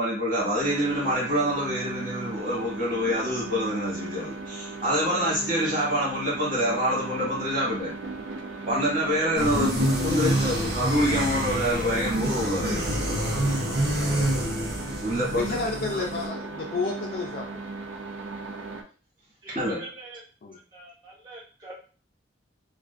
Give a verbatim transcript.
മണിപ്പുഴ. അപ്പൊ അത് കഴിഞ്ഞ് പിന്നെ മണിപ്പുഴ എന്നുള്ള പേര് പിന്നെ പോയിക്കൊണ്ട് പോയി അത് ഇതുപോലെ തന്നെ നശിപ്പിച്ചത്. അതേപോലെ നശിച്ച ഒരു ഷാപ്പാണ് മുല്ലപ്പന്തല്. എറണാകുളത്ത് മുല്ലപ്പന്തല് ഷാപ്പില്ലേ, പണ്ട് എന്നെ പേരായിരുന്നത് കള്ളു കുടിക്കാൻ പോകുന്ന ഭയങ്കര പൂർവ്വം മുല്ലപ്പന്തല് അല്ലേ.